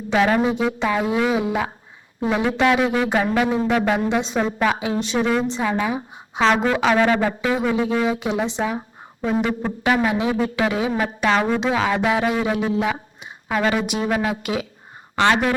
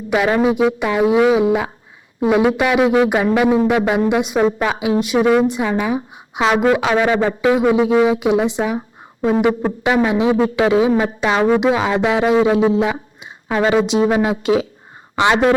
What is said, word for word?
ಧರಣಿಗೆ ತಾಯಿಯೇ ಎಲ್ಲ. ಲಲಿತಾರಿಗೆ ಗಂಡನಿಂದ ಬಂದ ಸ್ವಲ್ಪ ಇನ್ಶೂರೆನ್ಸ್ ಹಣ ಹಾಗೂ ಅವರ ಬಟ್ಟೆ ಹೊಲಿಗೆಯ ಕೆಲಸ, ಒಂದು ಪುಟ್ಟ ಮನೆ ಬಿಟ್ಟರೆ ಮತ್ತಾವುದೂ ಆಧಾರ ಇರಲಿಲ್ಲ ಅವರ ಜೀವನಕ್ಕೆ. ಆದರೆ